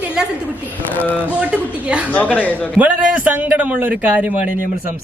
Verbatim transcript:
വളരെ സങ്കടമുള്ള ഒരു കാര്യമാണ് ഇനി നമ്മൾ